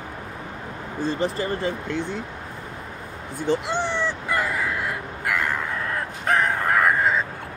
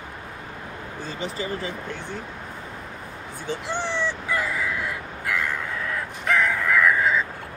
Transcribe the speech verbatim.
Does the bus driver drive crazy? Does he go?